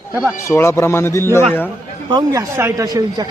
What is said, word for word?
सोळा प्रमाणे दिलेलं आहे. पाहून घ्या साईटा शेळीच्या